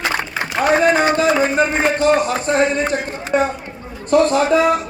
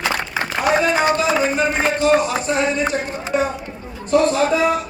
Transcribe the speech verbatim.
ਆਹ ਇਹਦਾ ਨਾਮ ਦਾ ਰਵਿੰਦਰ ਵੀ ਦੇਖੋ ਹੱਸ ਰਹੇ ਨੇ ਚੱਕਿਆ। ਸੋ ਸਾਡਾ